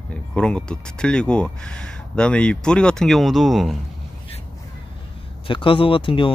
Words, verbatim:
네, 그런 것도 틀리고, 그 다음에 이 뿌리 같은 경우도, 제카소 같은 경우